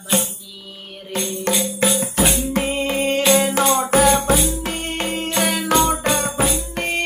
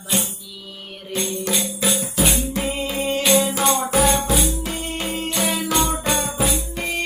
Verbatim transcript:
ಬನ್ನಿರೆ